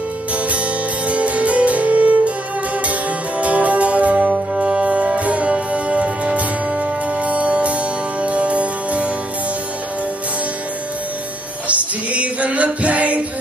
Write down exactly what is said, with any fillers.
Steve in the paper.